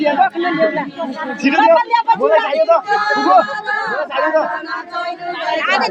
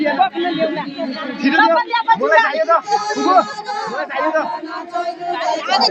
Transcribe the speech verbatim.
छिटो बोला चाहियो त